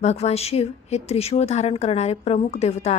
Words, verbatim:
भगवान शिव हे त्रिशूळ धारण करणारे प्रमुख देवता